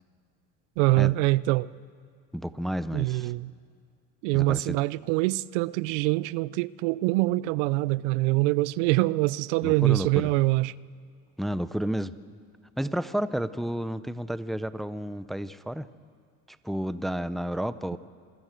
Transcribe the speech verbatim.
É Aham, é, então. um pouco mais, mas, E em mas é uma parecido. cidade com esse tanto de gente não ter pô, uma única balada, cara, é um negócio meio assustador, Loucura, meio loucura. surreal, eu acho. Não, é loucura mesmo. Mas e pra fora, cara? Tu não tem vontade de viajar pra algum país de fora? Tipo, da, na Europa?